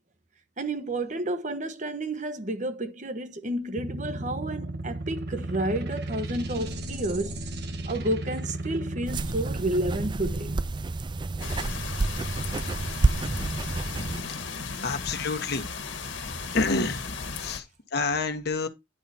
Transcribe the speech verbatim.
And important of understanding has bigger picture. It's incredible how an epic ride a thousand of years ago can still feel so relevant today. Absolutely. And uh,